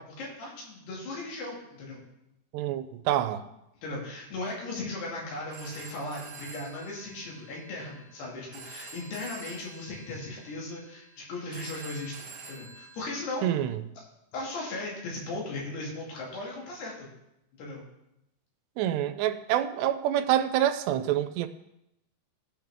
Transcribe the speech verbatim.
qualquer parte da sua religião, entendeu? Hum, tá. Entendeu? Não é que você tem que jogar na cara, você tem que falar, brigar, não é nesse sentido, é interno, sabe? É, tipo, internamente você tem que ter a certeza de que outras religiões não existem, entendeu? Porque senão, hum. a, a sua fé, nesse ponto, nesse ponto católico, não tá certa, entendeu? Hum, é, é, um, é um comentário interessante, eu não tinha